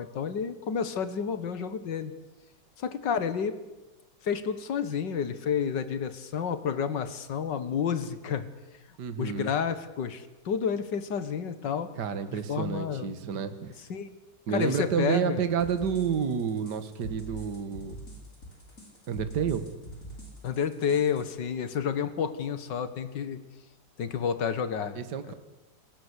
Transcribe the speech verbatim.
Então ele começou a desenvolver o jogo dele. Só que, cara, ele fez tudo sozinho. Ele fez a direção, a programação, a música, uhum. os gráficos, tudo ele fez sozinho e tal. Cara, é impressionante forma... isso, né? Sim. Cara, isso é também pega... a pegada do nosso querido Undertale. Undertale, sim. Esse eu joguei um pouquinho só, tenho que, tenho que voltar a jogar. Esse é um...